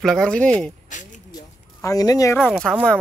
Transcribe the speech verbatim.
Belakang sini anginnya nyerong sama.